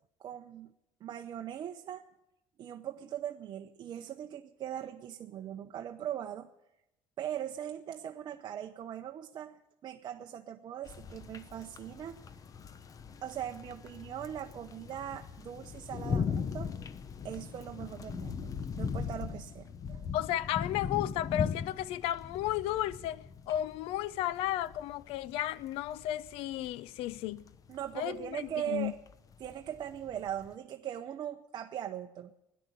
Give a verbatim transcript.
con mayonesa y un poquito de miel. Y eso de que queda riquísimo, yo nunca lo he probado, pero esa gente hace una cara y como a mí me gusta, me encanta, o sea, te puedo decir que me fascina. O sea, en mi opinión, la comida dulce y salada junto, eso es lo mejor del mundo, no importa lo que sea. O sea, a mí me gusta, pero siento que si está muy dulce o muy salada, como que ya no sé si, si, si. No, No porque sé si me tiene entiendes. que, tiene que estar nivelado, no di que, que uno tape al otro.